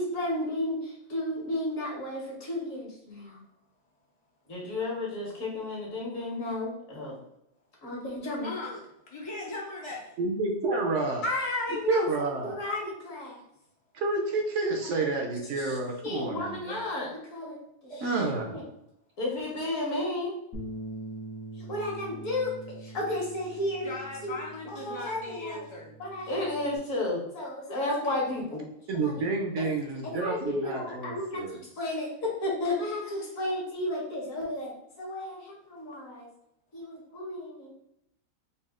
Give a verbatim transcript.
He's been being, doing, being that way for two years now. Did you ever just kick him in the ding ding? No. Oh. I'll get jump. Uh-uh. You can't jump over that. Yakira. I know from karate class. You can't say that, Yakira. Come on. Why not? Uh. If he being mean. What I gotta do? Okay, so here. God, violence is not the answer. It is too. So, so that's white people. And the ding dings is definitely not the answer. I'm gonna have to explain it. I'm gonna have to explain it to you like this. Okay. So what happened was he was bullying me.